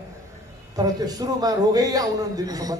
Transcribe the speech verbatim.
तर त्यो सुरुमा रोगै आउन दिनु